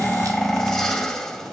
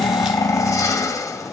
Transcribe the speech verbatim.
(no speech)